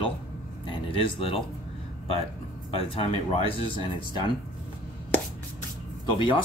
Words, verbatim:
and it is little, but by the time it rises and it's done, they'll be awesome.